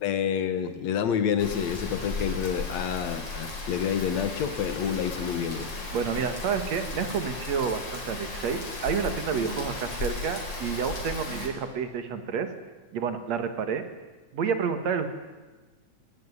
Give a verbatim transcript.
Eh, le da muy bien ese, ese papel que entre a, a Legrand de Nacho, pero uh, la hizo muy bien. ¿Eh? Bueno, mira, ¿sabes qué? Me has convencido bastante a mi seis. Hay una tienda de videojuegos acá cerca y aún tengo mi vieja PlayStation tres. Y bueno, la reparé. Voy a preguntar